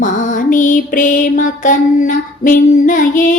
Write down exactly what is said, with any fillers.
మాని ప్రేమ కన్న మిన్నయే